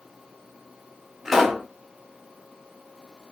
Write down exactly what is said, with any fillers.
(no speech)